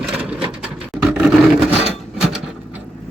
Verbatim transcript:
(no speech)